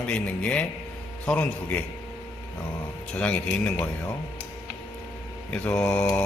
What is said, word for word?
되어 있는 게 서른두 개 어, 저장이 되어 있는 거예요. 그래서